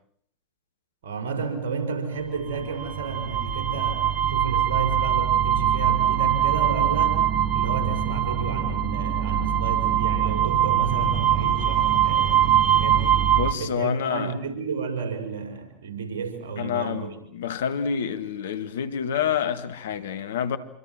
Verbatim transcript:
عامة طب انت بتحب تذاكر مثلا انك انت تشوف السلايدز بقى وتمشي فيها بايدك كده، ولا اللي هو تسمع فيديو عن ال عن السلايدز دي؟ يعني لو دكتور مثلا او معيد شرح آه، الحاجات دي، بص هو بتحب يعني انا الفيديو ولا للبي دي اف او انا المعلومات؟ بخلي ال- الفيديو ده اخر حاجه، يعني انا